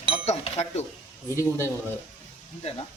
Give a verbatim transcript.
మొత్తం కట్టు విడిగా ఉంటాయి అంతేనా?